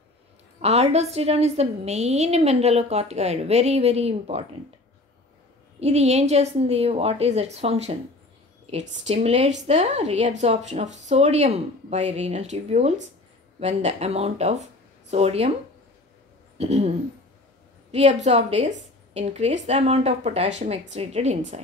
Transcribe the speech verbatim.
Aldosterone is the main మినరలోకార్టికాయిడ్, very very important. ఇది ఏం చేస్తుంది? What is it's function? It stimulates the reabsorption of sodium by renal tubules when the amount of sodium reabsorbed is increased, the amount of potassium excreted inside.